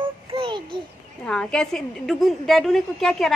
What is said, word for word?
हाँ कैसे डुगू डैडू ने क्या क्या